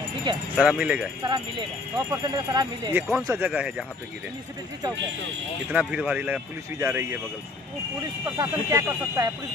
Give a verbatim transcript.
ठीक है, शराब मिलेगा, शराब मिलेगा, सौ परसेंट का शराब मिलेगा। ये कौन सा जगह है जहाँ पे गिरे? चौक है। इतना भीड़ भारी लगा, पुलिस भी जा रही है बगल से। वो पुलिस प्रशासन क्या कर सकता है? पुलिस